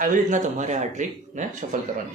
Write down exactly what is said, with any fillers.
આવી રીતના તમારે આ ટ્રીકને સફળ કરવાની.